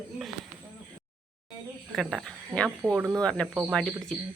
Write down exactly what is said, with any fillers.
കണ്ട ഞാൻ പോടുന്നു പറഞ്ഞപ്പോൾ മടി പിടിച്ച്